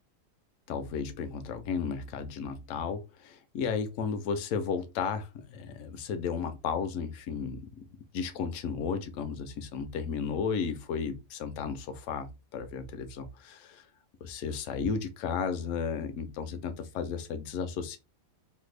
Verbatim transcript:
talvez para encontrar alguém no mercado de Natal. E aí quando você voltar, eh, você deu uma pausa, enfim, descontinuou, digamos assim, você não terminou e foi sentar no sofá para ver a televisão. Você saiu de casa, então você tenta fazer essa desassocia